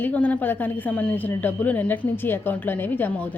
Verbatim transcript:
తల్లి వందన పథకానికి సంబంధించిన డబ్బులు నిన్నటి నుంచి అకౌంట్లో అనేవి జమ అవుతాయి.